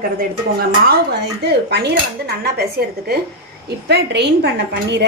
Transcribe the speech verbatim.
எடுத்துக்கோங்க. மாவு இது பன்னீரை வந்து நல்லா பிசையறதுக்கு இப்போ ட்ரெயின் பண்ண பன்னீரை